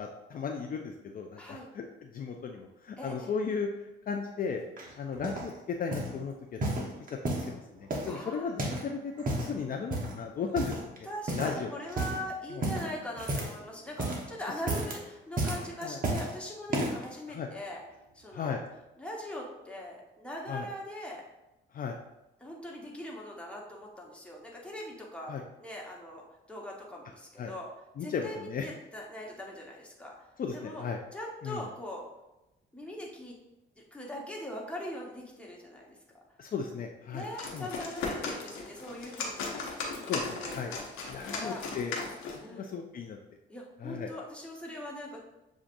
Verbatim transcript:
あ、たまにいるんですけど、なんか地元にも。あの、そういう感じで、あの、ランチをつけたいなと思うときは、実はつけますね。でもそれはデジタルデトックスになるのかな、どうなんですかね。確かにこれはいいんじゃないかなと思います。なんかちょっとアナログの感じがして、私もね、初めて、その、ラジオって、ながらで、本当にできるものだなと思ったんですよ。なんかテレビとかね、あの、動画とかもですけど、絶対見てないとダメじゃないですか。でも、ちゃんとこう、耳で聞くだけで分かるようにできてるじゃないですか。そうですね。ね、ちゃんと話せるんですよね、そういうふうに。そうです。はい。ラジオって、それがすごくいいなって。いや、本当、私もそれはなんか、